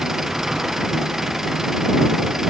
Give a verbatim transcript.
(no speech)